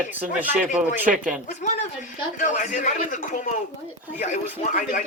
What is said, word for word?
It's in the shape of a chicken. It was one of those. No, it might have been the Cuomo. Yeah, it was one. I, I